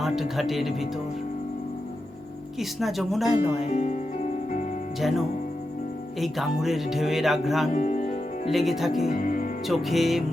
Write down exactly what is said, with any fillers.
আট ঘাটের ভিতর কৃষ্ণা যমুনায় নয়, যেন এই গাঙুরের ঢেউয়ের আঘ্রাণ লেগে থাকে চোখে।